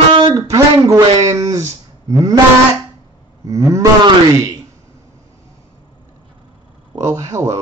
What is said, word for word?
Pittsburgh Penguins, Matt Murray. Well, hello.